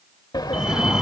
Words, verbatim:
(no speech)